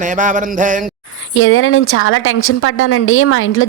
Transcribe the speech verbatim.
ఏదైనా నేను చాలా టెన్షన్ పడ్డానండి. మా ఇంట్లో